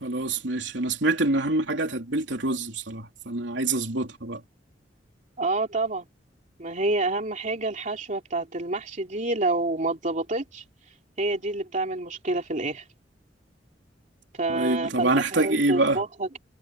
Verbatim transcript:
خلاص ماشي. انا سمعت ان اهم حاجة تتبيلة الرز بصراحة، فانا عايز اظبطها بقى. اه طبعا. ما هي اهم حاجة الحشوة بتاعت المحشي دي، لو ما اتظبطتش هي دي اللي بتعمل مشكلة في الاخر. ف... طيب طب فانت هنحتاج حاول ايه بقى؟ تظبطها.